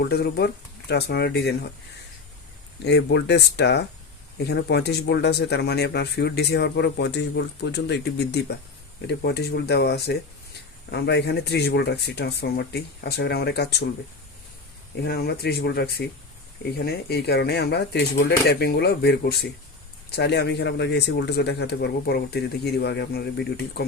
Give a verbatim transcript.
ভোল্টেজের উপর ট্রান্সফরমারের ডিজাইন হয়। এই ভোল্টেজটা এখানে পঁয়ত্রিশ ভোল্ট আছে, তার মানে আপনার ফিউজ ডিসি হওয়ার পরে পঁয়ত্রিশ ভোল্ট পর্যন্ত একটি বৃদ্ধি পায়। এটি পঁয়ত্রিশ ভোল্ট দেওয়া আছে, আমরা এখানে ত্রিশ ভোল্ট রাখছি ট্রান্সফরমারটি, আশা করি আমাদের কাজ চলবে। এখানে আমরা ত্রিশ ভোল্ট রাখছি, এখানে এই কারণে আমরা ত্রিশ ভোল্টের ট্যাপিংগুলো বের করছি। চাইলে আমি এখানে আপনাকে এসি ভোল্টেজও দেখাতে পারবো, পরবর্তীতে দেখিয়ে দিব। আগে আপনার ভিডিওটি